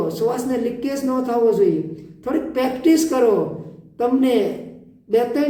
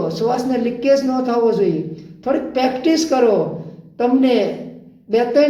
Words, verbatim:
શ્વાસને leakage ન થવો જોઈએ. થોડીક પ્રેક્ટિસ કરો. તમને બે ત્રણ